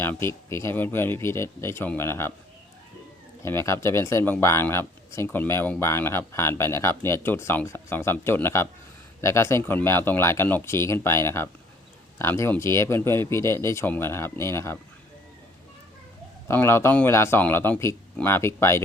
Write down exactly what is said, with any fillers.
พยายามพลิกพลิกให้เพื่อนๆพี่ๆได้ได้ชมกันนะครับเห็นไหมครับจะเป็นเส้นบางๆนะครับเส้นขนแมวบางๆนะครับผ่านไปนะครับเนี่ยจุดสองสองสามจุดนะครับแล้วก็เส้นขนแมวตรงลายกระหนกชี้ขึ้นไปนะครับตามที่ผมชี้ให้เพื่อนๆพี่ๆได้ได้ชมกันนะครับนี่นะครับต้องเราต้องเวลาส่องเราต้องพลิกมาพลิกไป